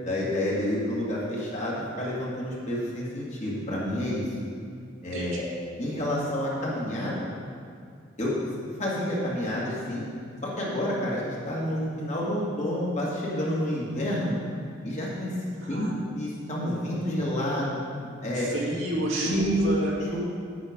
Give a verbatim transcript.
da ideia de eu ir para um lugar fechado e ficar levantando os pesos sem sentido, pra mim é isso. Eh, Entendi. em relação à caminhada, eu f fazia caminhadas sim, só que agora, cara, a gente tá no final do outono, quase chegando no inverno, e já tem sido bem difícil, tá um vento gelado, eh, Frio, frio, chuva. chu